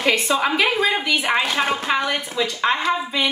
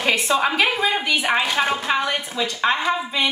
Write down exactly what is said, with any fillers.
Okay, so I'm getting rid of these eyeshadow palettes, which I have been